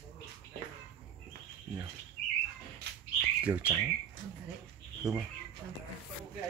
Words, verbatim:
Kiều trắng đúng không?